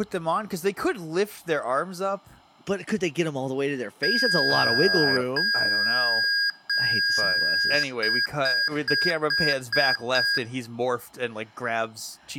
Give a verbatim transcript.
put them on? Because they could lift their arms up. But could they get them all the way to their face? That's a lot of wiggle room. Uh, I don't know. I hate the sunglasses. Anyway, we cut. The camera pans back left, and he's morphed and like grabs